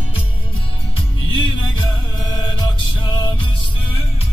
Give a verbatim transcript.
Yine gel akşamüstü